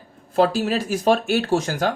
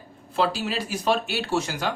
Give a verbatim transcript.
forty minutes is for eight questions. Huh?